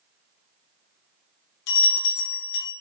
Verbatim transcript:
(no speech)